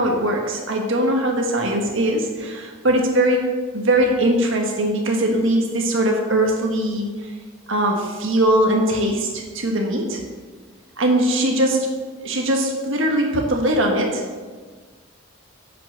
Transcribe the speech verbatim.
it works. I don't know how the science is, but it's very, very interesting because it leaves this sort of earthly uh, feel and taste to the meat. And she just, she just literally put the lid on it